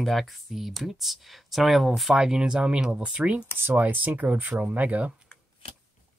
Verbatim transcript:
back the boots. So now we have level five units on me and level three. So I synchroed for Omega.